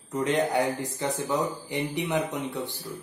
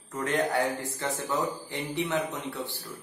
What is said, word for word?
Today I will discuss about anti-Markovnikov's rule.